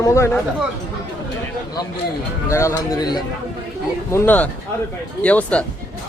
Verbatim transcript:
আলহামদুলিল্লাহ। মুন্না, কি অবস্থা?